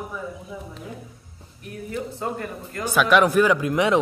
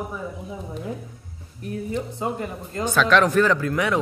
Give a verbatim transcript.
¿Sacaron fibra primero?